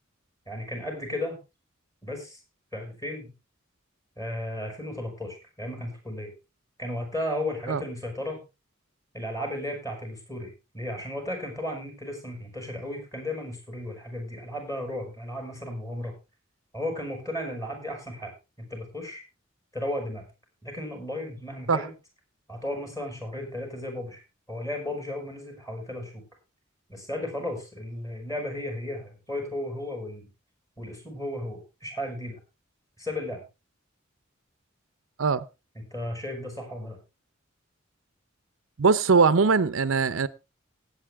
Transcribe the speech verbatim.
يعني كان قد كده بس في ألفين آه ألفين وتلتاشر ايام ما كان في الكليه. كان وقتها اول الحاجات اه. اللي مسيطره الالعاب اللي هي بتاعت الستوري، ليه؟ عشان وقتها كان طبعا النت لسه مش منتشر قوي، فكان دايما الستوري والحاجات دي العاب بقى رعب، العاب مثلا مغامره. هو كان مقتنع ان الالعاب دي احسن حاجه، انت بتخش تروق دماغك. لكن الاونلاين مهما صح. كانت هتقعد مثلا شهرين ثلاثه زي بابجي. هو لعب بابجي اول ما نزلت حوالي ثلاث شهور، بس قال لي خلاص اللعبه هي هي الفايت هو هو وال... والاسلوب هو هو، مفيش حاجه جديده. ساب اللعب. اه. انت شايف ده صح ولا لا؟ بص هو عموما انا